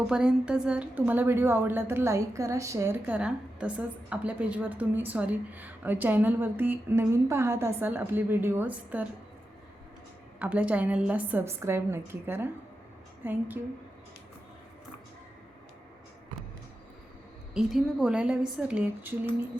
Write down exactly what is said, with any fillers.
तोपर्यंत जर तुम्हाला व्हिडिओ आवडला तर लाईक करा, शेअर करा. तसंच आपल्या पेजवर तुम्ही सॉरी चॅनलवरती नवीन पाहत असाल आपले व्हिडिओज तर आपल्या चॅनलला सबस्क्राईब नक्की करा. थँक्यू. इथे मी बोलायला विसरली, ॲक्च्युली मी